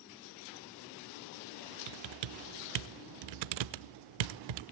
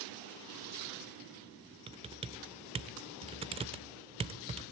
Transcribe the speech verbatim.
(no speech)